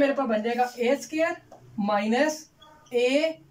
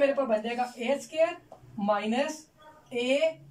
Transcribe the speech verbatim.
मेरे पास बन जाएगा ए स्क्वायर माइनस ए